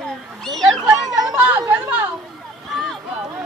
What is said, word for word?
给他快点，给他跑，给他跑。